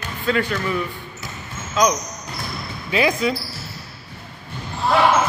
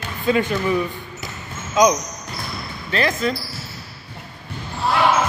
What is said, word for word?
finisher move. Oh, dancing.